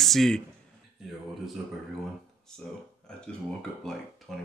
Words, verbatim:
see. Yo, what is up everyone? So I just woke up like twenty